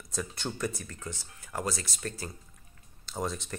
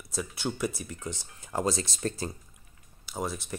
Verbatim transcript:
it's a true pity, because I was expecting I was expecting